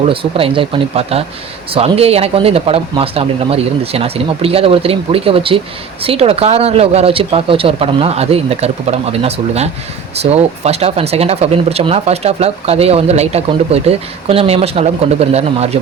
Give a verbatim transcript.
அவ்வளோ சூப்பராக என்ஜாய் பண்ணி பார்த்தா. ஸோ அங்கேயே எனக்கு வந்து இந்த படம் மாஸ்டர் அப்படின்ற மாதிரி இருந்துச்சு. நான் சினிமா பிடிக்காத ஒருத்தரையும் பிடிக்க வச்சு சீட்டோட கார்னரில் உட்கார வச்சு பார்க்க வச்ச ஒரு படம்னா அது இந்த கருப்பு படம் அப்படின்னு தான் சொல்லுவேன். So first half and second half அப்படின்னு பிடிச்சோம்னா ஃபர்ஸ்ட் ஹாஃபில் கதையை வந்து லைட்டாக கொண்டு போயிட்டு கொஞ்சம் எமோஷனலாகவும் கொண்டு போயிருந்தாருன்னு மார்ஜோ